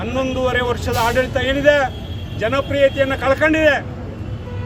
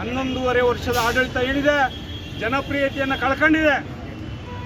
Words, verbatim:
ಹನ್ನೊಂದೂವರೆ ವರ್ಷದ ಆಡಳಿತ ಏನಿದೆ ಜನಪ್ರಿಯತೆಯನ್ನು ಕಳ್ಕೊಂಡಿದೆ.